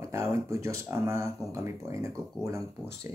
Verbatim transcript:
Patawad po Diyos Ama kung kami po ay nagkukulang po sa